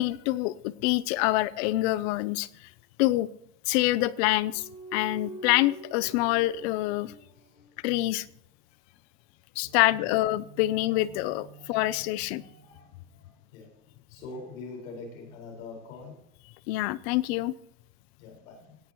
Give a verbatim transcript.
need to teach our younger ones to save the plants and plant a small uh, trees. Start uh, beginning with uh, forestation. Yeah. So we will connect in another call. Yeah, thank you. Yeah. Bye.